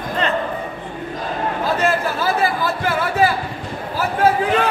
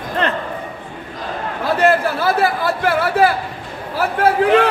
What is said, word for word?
Heh. Hadi Ercan hadi. Alper hadi. Alper yürü.